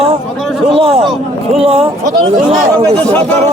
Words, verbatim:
ষোলো ষোলো সতেরো